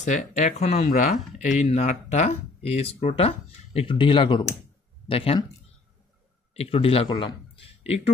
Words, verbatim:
এখন আমরা এই নাটটা এই স্ক্রুটা একটু ঢিলা করব। দেখেন একটু ঢিলা করলাম, একটু